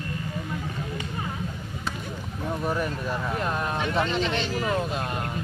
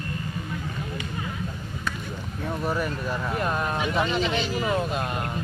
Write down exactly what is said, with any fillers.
Yang goreng ke darah. Iya, ditangani ngono ka.